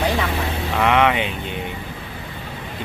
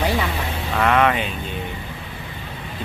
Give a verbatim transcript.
mấy năm rồi. À, hèn gì.